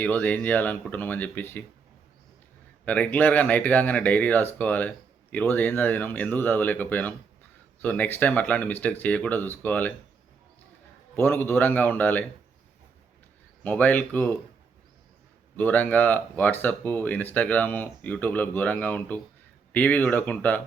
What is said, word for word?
ఈరోజు ఏం చేయాలనుకుంటున్నామని చెప్పేసి రెగ్యులర్గా నైట్ కాగానే డైరీ రాసుకోవాలి. ఈరోజు ఏం చదివినాం, ఎందుకు చదవలేకపోయినాం, సో నెక్స్ట్ టైం అట్లాంటి మిస్టేక్ చేయకుండా చూసుకోవాలి. ఫోన్కు దూరంగా ఉండాలి, మొబైల్కు దూరంగా, వాట్సాప్, ఇన్స్టాగ్రాము, యూట్యూబ్లకు దూరంగా ఉంటూ టీవీ చూడకుండా